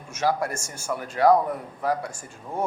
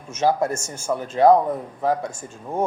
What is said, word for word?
já aparecia em sala de aula, vai aparecer de novo?